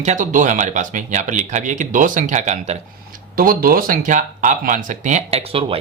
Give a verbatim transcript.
संख्या तो दो है हमारे पास में, यहाँ पर लिखा भी है कि दो संख्या का अंतर, तो वो दो संख्या आप मान सकते हैं एक्स और वाई।